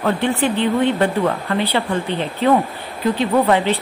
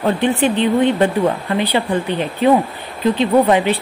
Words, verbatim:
और दिल से दी हुई बद्दुआ हमेशा फलती है। क्यों? क्योंकि वो वाइब्रेशन